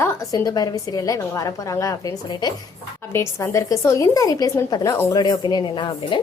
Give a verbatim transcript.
சிந்து பைரவி சீரியல்ல இவங்க வர போறாங்க அப்படின்னு சொல்லிட்டு அப்டேட்ஸ் வந்திருக்கு. ஸோ இந்த ரீப்ளேஸ்மெண்ட் பார்த்தீங்கன்னா உங்களுடைய ஒப்பீனியன் என்ன அப்படின்னு